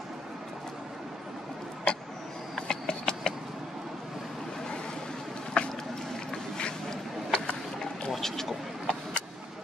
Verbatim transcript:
와, 진짜.